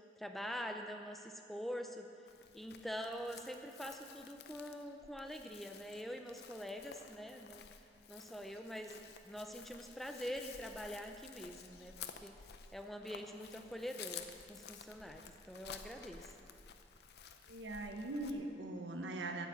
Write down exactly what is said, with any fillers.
trabalho, né, o nosso esforço. Então, eu sempre faço tudo com, com alegria, né? Eu e meus colegas, né? Não, não só eu, mas nós sentimos prazer em trabalhar aqui mesmo, né? Porque é um ambiente muito acolhedor com os funcionários. Então, eu agradeço. E aí, o Nayara,